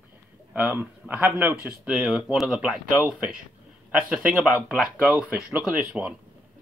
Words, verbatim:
Um, I have noticed the one of the black goldfish. That's the thing about black goldfish. Look at this one.